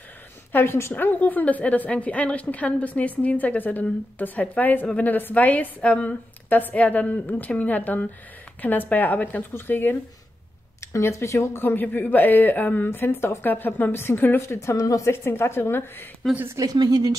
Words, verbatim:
habe ich ihn schon angerufen, dass er das irgendwie einrichten kann bis nächsten Dienstag, dass er dann das halt weiß. Aber wenn er das weiß, ähm, dass er dann einen Termin hat, dann kann er das bei der Arbeit ganz gut regeln. Und jetzt bin ich hier hochgekommen, ich habe hier überall ähm, Fenster aufgehabt, habe mal ein bisschen gelüftet, jetzt haben wir noch sechzehn Grad hier drin. Ich muss jetzt gleich mal hier den